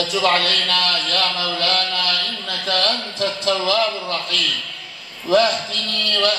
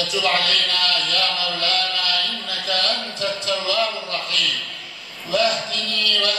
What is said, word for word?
تب علينا يا مولانا إنك أنت التواب الرحيم واهدني